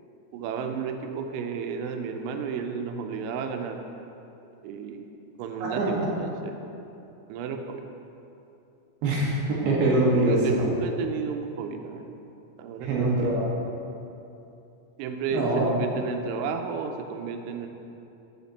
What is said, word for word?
jugaba en un equipo que era de mi hermano y él nos obligaba a ganar y con un látigo, entonces no era un hobby. Era una Creo que obligación, nunca he tenido un hobby, la verdad. Ahora era un que trabajo. siempre se No, convierte en el trabajo o se convierte en